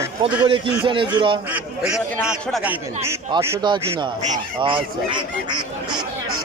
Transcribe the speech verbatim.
কত করে কিনছেন এই জোড়া? এই জোড়া কিনা আটশো টাকা আঙ্কেল। আটশো টাকা কিনা, আচ্ছা।